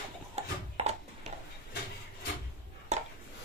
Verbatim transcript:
(no speech)